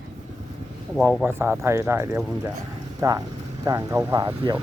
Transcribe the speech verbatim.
เว้าภาษาไทยได้เดี๋ยวผมจะจ้างจ้างเขาพาเที่ยว